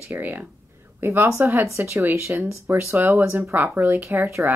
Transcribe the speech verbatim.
bacteria. We've also had situations where soil was improperly characterized